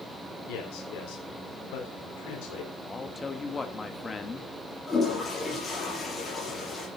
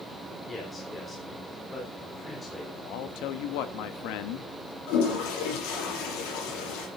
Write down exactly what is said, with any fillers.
Yes, yes. But translate. I'll tell you what, my friend.